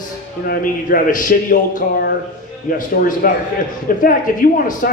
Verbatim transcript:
You know what I mean? You drive a shitty old car. You got stories about... In fact, if you want to sign